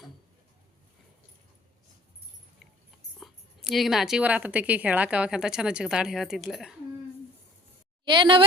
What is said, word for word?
ಈಗ ನಾಚಿಗೆ ಬರತ್ತೈತಿ ಹೇಳಕ್ಕೆ ಅವಾಗ ಅಂತ ಚಂದ ಚಿಗದಾಡಿ ಹೇಳ್ತಿದ್ಲು ಏನವ